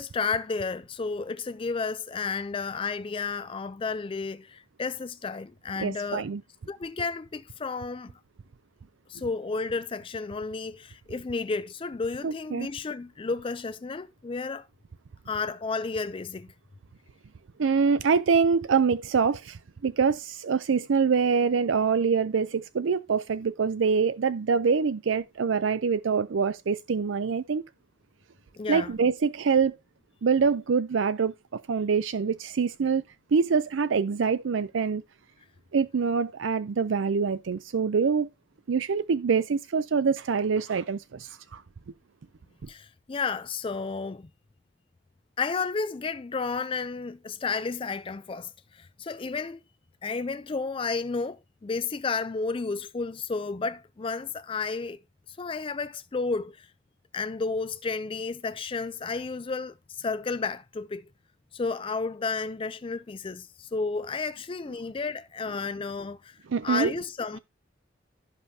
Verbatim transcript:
start there. So it's a give us and uh, idea of the latest style, and Yes, uh, fine. so we can pick from so older section only if needed. So do you think we Okay. should look a seasonal where are all year basic? Mm, I think a mix of, because a seasonal wear and all year basics could be a perfect, because they that the way we get a variety without was wasting money. I think like Yeah. basic help build a good wardrobe foundation, which seasonal pieces add excitement and it not add the value. I think so. Do you usually pick basics first or the stylish items first? Yeah, so I always get drawn and stylish item first. So even even though I know basic are more useful, so but once I so I have explored and those trendy sections, I usually circle back to pick so out the intentional pieces. So I actually needed uh, no. Are Mm-mm. you some?